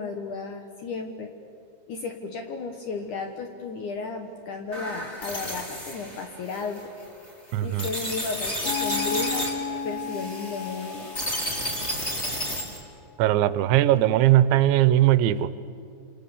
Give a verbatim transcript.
madrugada siempre. Y se escucha como si el gato estuviera buscando a la, a la gata como para hacer algo. Uh-huh. Y como mi papá está persiguiendo un demonio. Pero las brujas y los demonios no están en el mismo equipo.